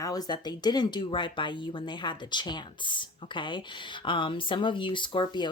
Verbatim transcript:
now is that they didn't do right by you when they had the chance, okay? Um, some of you Scorpio